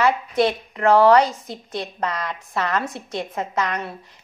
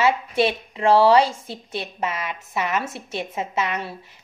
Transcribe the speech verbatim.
เจ็ดร้อยสิบเจ็ดบาทสามสิบเจ็ดสตางค์